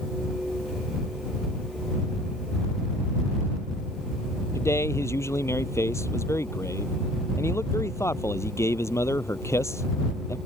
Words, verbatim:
Today, his usually merry face was very grave, and he looked very thoughtful as he gave his mother her kiss